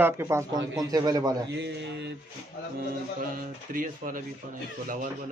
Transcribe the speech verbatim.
आपके पास कौन कौन से अवेलेबल है? ये थ्री एस वाला भी फोन है, सोलह वाला